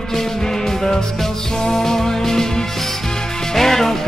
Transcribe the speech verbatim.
de lindas canções eram